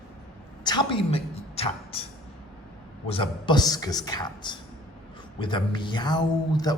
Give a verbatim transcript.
Tubby McTat was a busker's cat with a meow that